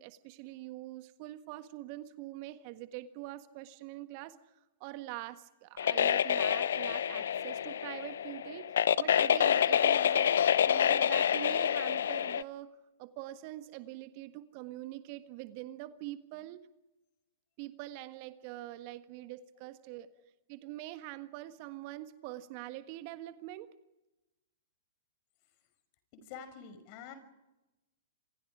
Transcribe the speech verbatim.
especially useful for students who may hesitate to ask question in class or last uh, like lack lack access to private tutoring. But again, it is uh, that may hamper the a person's ability to communicate within the people people and like uh, like we discussed, uh, it may hamper someone's personality development. Exactly. And